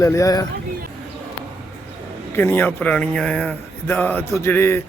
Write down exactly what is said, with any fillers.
ਲੈ ਲਿਆ ਆ, ਕਿੰਨੀਆਂ ਪੁਰਾਣੀਆਂ ਆ। ਇਹਦਾ ਤੋਂ ਜਿਹੜੇ